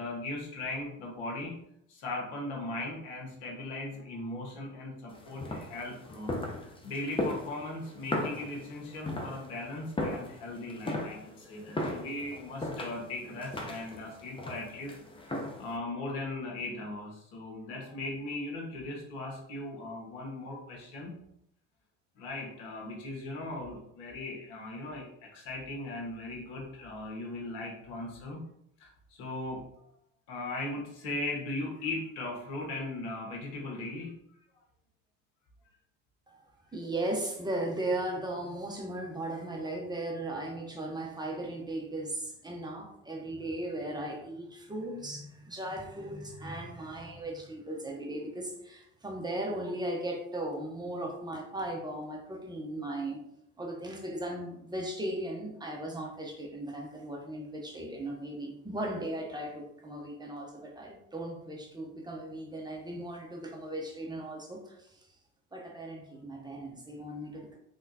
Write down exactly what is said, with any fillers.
uh, give strength the body, sharpen the mind, and stabilize emotion and support health growth. Daily performance making it essential for a balanced and healthy life. I can say that we must uh, take rest and uh, sleep for at least uh, more than eight hours. So that's made me, you know, curious to ask you uh, one more question, right? Uh, which is, you know, very, uh, you know, exciting and very good. Uh, you will like to answer. So uh, I would say, do you eat uh, fruit and uh, vegetable daily? Yes, the, they are the most important part of my life where I make sure my fiber intake is enough every day, where I eat fruits, dry fruits, and my vegetables every day because from there only I get uh, more of my fiber, my protein, my other things because I'm vegetarian. I was not vegetarian, but I'm converting into vegetarian, or maybe one day I try to become a vegan also, but I don't wish to become a vegan. I didn't want to become a vegetarian also, but apparently, my parents they want me to.